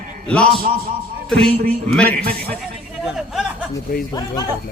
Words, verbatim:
Last three minutes.